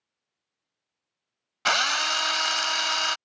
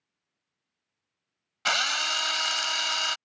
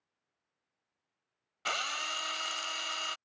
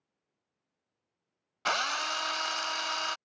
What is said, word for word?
(no speech)